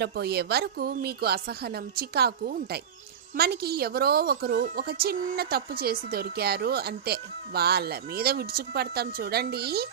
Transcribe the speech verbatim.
పోయే వరకు మీకు అసహనం, చికాకు ఉంటాయి. మనకి ఎవరో ఒకరు ఒక చిన్న తప్పు చేసి దొరికారు అంతే, వాళ్ళ మీద విడుచుకు పడతాం చూడండి.